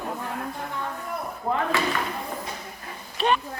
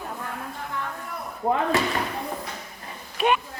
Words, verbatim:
Kuan.